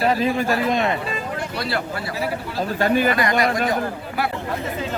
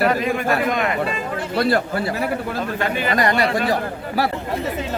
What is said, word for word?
நீங்களும் தெரியும் கொஞ்சம் கொஞ்சம் அப்படி தண்ணி கொஞ்சம்